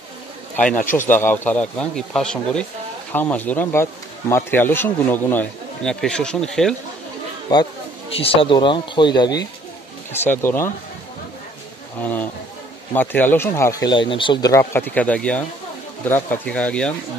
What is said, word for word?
Ai nachos da gavtarak rangi pashon gori hamas doran bad materialoshon gunogunoy ina peshoshon khel bad kisa doran qoidavi kisa doran ana materialoshon har khela ina misol drap qati kadagian drap qati kadagian